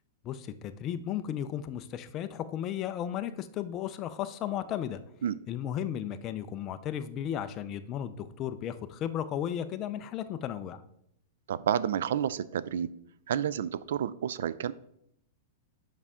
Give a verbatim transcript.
بص التدريب ممكن يكون في مستشفيات حكومية أو مراكز طب أسرة خاصة معتمدة. إمم. المهم المكان يكون معترف بيه عشان يضمنوا الدكتور بياخد خبرة قوية كده من حالات متنوعة. طب بعد ما يخلّص التدريب، هل لازم دكتور الأسرة يكمّل